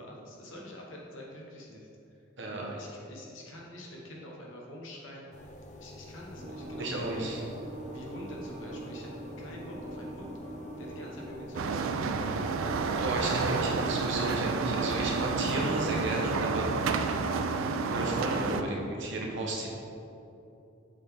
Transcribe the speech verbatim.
Das das soll mich abhalten, sei wirklich nicht. Aber Ja. ich k ich ich kann nicht, wenn Kinder auf einmal rumschreien. Ich ich kann das nicht. Ich Genauso auch wie nicht. wie Hunde zum Beispiel. Ich hätte keinen Bock auf einen Hund, der die ganze Zeit mit mir zu tun hat. Boah, ich kann ich mag sowieso nicht eigentlich. Also, ich mag Tiere sehr gerne, aber meine Freundin will unbedingt 'n Tier 'n Haustier.